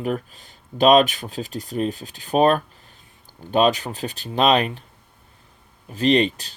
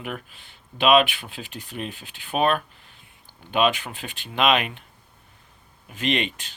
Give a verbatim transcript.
Dodge from fifty-three to fifty-four, Dodge from fifty-nine, V eight.